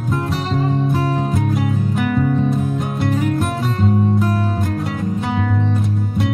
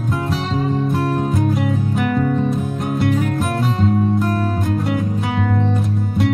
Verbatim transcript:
(no speech)